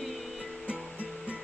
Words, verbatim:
(no speech)